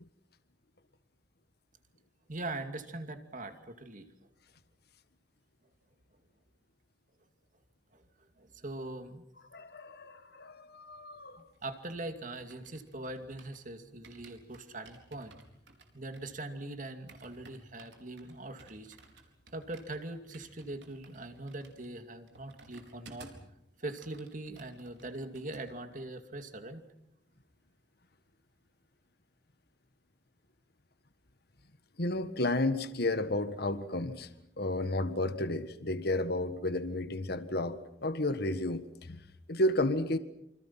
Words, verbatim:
Yeah, I understand that part totally. So after like uh, agencies provide businesses usually a good starting point. They understand lead and already have live in outreach. So after thirty to sixty they will I know that they have not click or not flexibility and you know, that is a bigger advantage of fresher, right? You know, clients care about outcomes, uh, not birthdays. They care about whether meetings are blocked, not your resume. If your communication